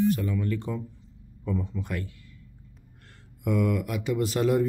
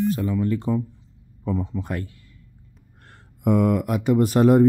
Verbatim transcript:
Assalamualaikum. Pamah makai. Uh, atau bersalar